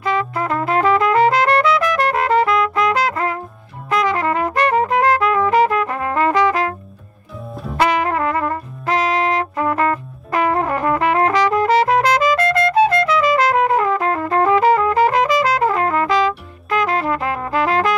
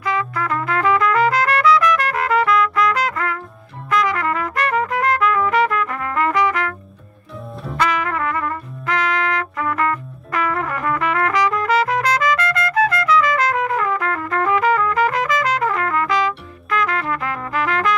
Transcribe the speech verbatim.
(no speech)